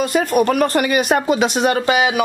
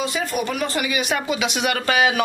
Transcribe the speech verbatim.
तो सिर्फ open box होने की वजह से आपको दस हजार रुपए